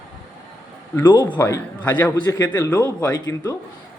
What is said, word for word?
লোভ হয়, ভাজা ভুজে খেতে লোভ হয়, কিন্তু